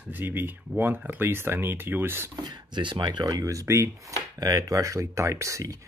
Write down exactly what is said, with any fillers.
Z V one, at least I need to use this micro U S B uh, to actually Type C.